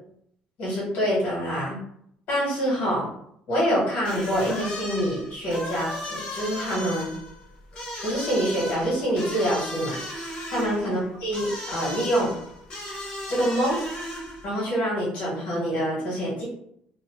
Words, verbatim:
也是对的啦。但是吼，我也有看过一些心理学家，就是他们不是心理学家，就是心理治疗师嘛，他们可能会呃利用这个梦，然后去让你整合你的这些记